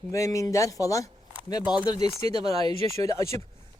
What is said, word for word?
ve minder falan ve baldır desteği de var ayrıca. Şöyle açıp